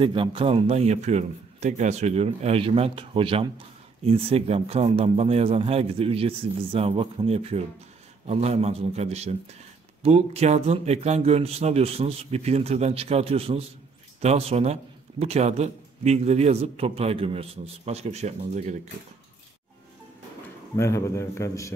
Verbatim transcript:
Instagram kanalından yapıyorum. Tekrar söylüyorum. Ercüment Hocam Instagram kanalından bana yazan herkese ücretsiz vizyon bakımını yapıyorum. Allah'a emanet olun kardeşlerim. Bu kağıdın ekran görüntüsünü alıyorsunuz. Bir printerden çıkartıyorsunuz. Daha sonra bu kağıdı bilgileri yazıp toprağa gömüyorsunuz. Başka bir şey yapmanıza gerek yok. Merhaba değerli kardeşlerim.